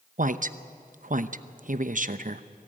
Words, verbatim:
Quite, quite, he reassured her.